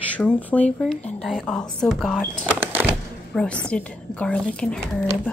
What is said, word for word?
mushroom flavor. And I also got roasted garlic and herb